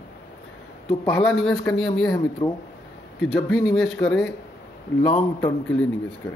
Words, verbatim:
तो पहला निवेश का नियम यह है मित्रों कि जब भी निवेश करें लॉन्ग टर्म के लिए निवेश करें।